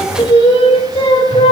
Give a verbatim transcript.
(no speech)